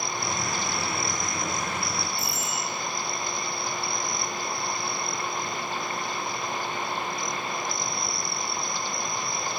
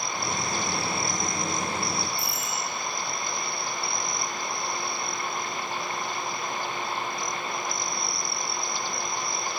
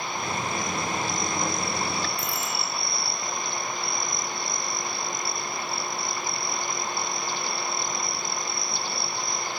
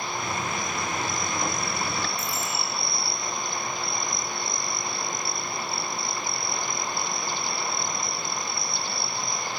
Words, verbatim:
(no speech)